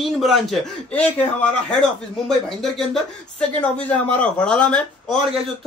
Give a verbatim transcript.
तीन ब्रांच है। एक है हमारा हेड ऑफिस मुंबई भाईंदर के अंदर, सेकंड ऑफिस है हमारा वडाला में, और ये जो